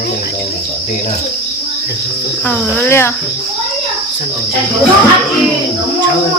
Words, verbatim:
아, 원래야.